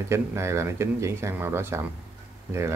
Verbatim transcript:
chín, đây là nó chín chuyển sang màu đỏ sậm, đây là